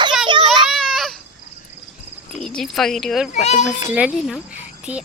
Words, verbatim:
ती जी पायरीवर बसलेली ना ती